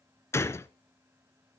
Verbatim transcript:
(no speech)